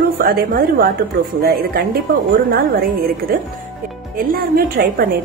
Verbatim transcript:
Proof அதே மாதிரி water ப்ரூஃப்ங்க. இது கண்டிப்பா ஒரு நாள் வரையும் இருக்குது. எல்லாருமே ட்ரை பண்ணிட்டு